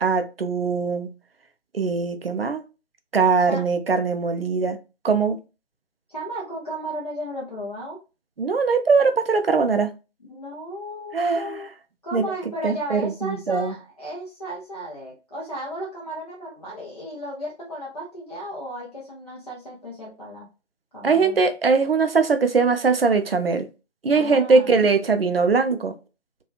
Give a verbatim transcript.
atún, eh, ¿qué más? Cha Carne, carne molida. ¿Cómo? chama con camarones yo no lo he probado. No, no hay probado la pasta a la carbonara. No. ¿Cómo De es? que Pero te has ya va, es salsa, perdido. es salsa de, o sea, hago los camarones normales y lo vierto con la pasta y ya, o hay que hacer una salsa especial para los Hay camarones. gente, es una salsa que se llama salsa bechamel. Y hay gente que Ah, le echa vino blanco.